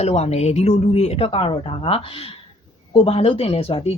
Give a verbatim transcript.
လို့ရမယ်ဒီလိုလူတွေအတွက်ကတော့ဒါကကိုဘာလို့တင်လဲဆိုတာ